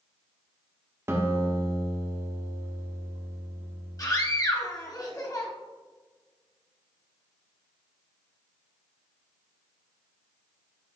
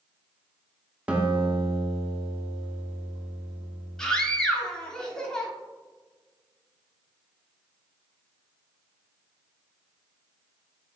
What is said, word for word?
(no speech)